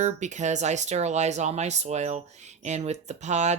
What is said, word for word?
because I sterilize all my soil, and with the pods